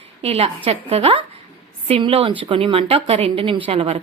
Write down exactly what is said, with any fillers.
ఇలా చక్కగా సిమ్లో ఉంచుకొని మంట ఒక రెండు నిమిషాల వరకు